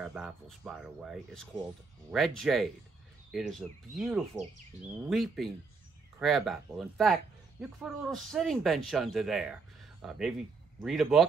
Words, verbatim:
apples, by the way. It's called red jade. It is a beautiful weeping crab apple. In fact, you could put a little sitting bench under there. Uh, maybe read a book.